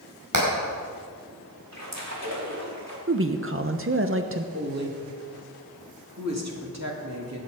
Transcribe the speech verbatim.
Who be you calling to? I'd like to. Holy. Who is to protect me against